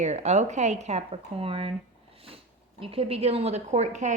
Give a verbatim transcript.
Okay, Capricorn. You could be dealing with a court case.